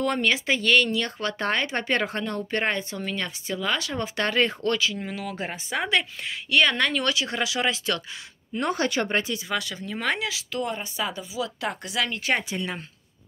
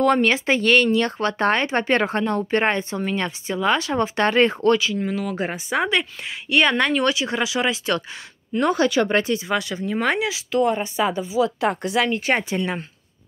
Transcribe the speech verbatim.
места ей не хватает. Во-первых, она упирается у меня в стеллаж, а во-вторых, очень много рассады, и она не очень хорошо растет. Но хочу обратить ваше внимание, что рассада вот так замечательно